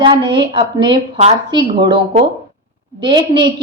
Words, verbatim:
राजा ने अपने फारसी घोड़ों को देखने की